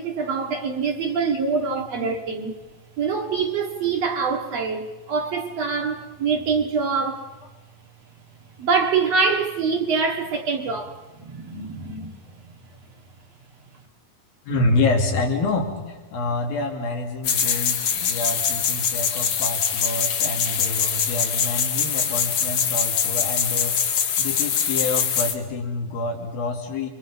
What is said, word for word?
is about the invisible load of adulting. You know, people see the outside, office calm, meeting job, but behind the scene, there's a second job. Hmm, yes, and you know, uh, they are managing bills, they are keeping track of passwords, and uh, they are managing appointments also. And uh, this is fear of budgeting, go- grocery